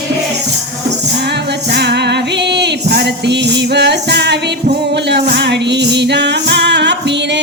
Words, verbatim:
વસાવી ફરતી વસાવી ફૂલવાડી રામા પીરે